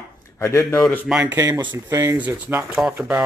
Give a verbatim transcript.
I did notice mine came with some things that's not talked about